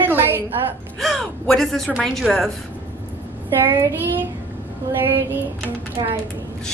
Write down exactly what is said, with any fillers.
Light up. What does this remind you of? thirty, flirty, and thriving.